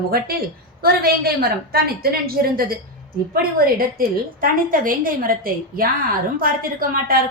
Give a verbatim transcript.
முகட்டில் ஒரு வேங்கை மரம் தனித்து நின்றிருந்தது. இப்படி ஒரு இடத்தில் தனித்த வேங்கை மரத்தை யாரும் பார்த்திருக்க மாட்டார்கள்.